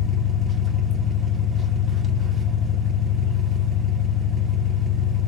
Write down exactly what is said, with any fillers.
(no speech)